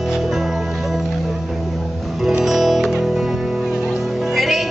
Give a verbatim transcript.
(no speech)